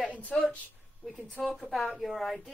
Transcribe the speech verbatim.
Get in touch. We can talk about your ideas.